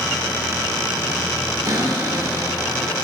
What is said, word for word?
(no speech)